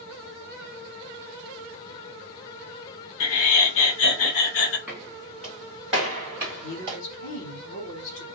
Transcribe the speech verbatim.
Neither is pain, nor is joy.